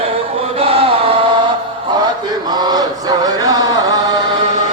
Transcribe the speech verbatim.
खुदा फातिमा ज़हरा